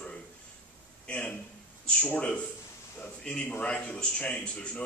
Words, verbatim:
And short of, of any miraculous change, there's no